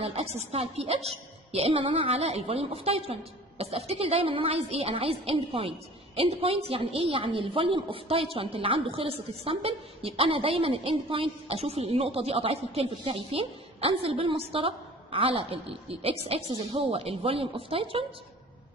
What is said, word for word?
الاكسس بتاع البي اتش يا اما ان انا على الفوليوم اوف تايترنت. بس افتكر دايما ان انا عايز ايه؟ انا عايز اند بوينت. اند بوينت يعني ايه؟ يعني الفوليوم اوف تايترنت اللي عنده خلصت السامبل، يبقى انا دايما الاند بوينت اشوف النقطه دي اضعف الكيرف بتاعي فين، انزل بالمسطره على الاكس اكسس اللي هو الفوليوم اوف تايترنت